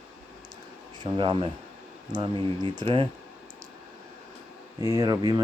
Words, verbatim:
ściągamy na mililitry i robimy